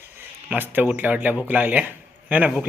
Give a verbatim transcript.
मस्त उठल्या उठल्या भूक लागल्या है ना, भूक